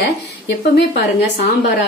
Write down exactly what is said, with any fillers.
எப்பவுமே பாருங்க சாம்பாரா